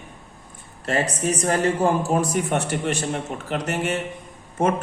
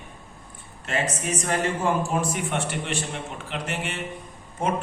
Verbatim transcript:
तो एक्स की इस वैल्यू को हम कौन सी फर्स्ट इक्वेशन में पुट कर देंगे, पुट